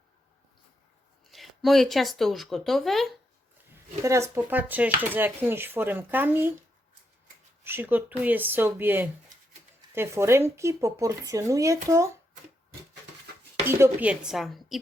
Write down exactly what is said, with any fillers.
Moje ciasto już gotowe. Teraz popatrzę jeszcze za jakimiś foremkami. Przygotuję sobie te foremki, poporcjonuję to i do pieca. I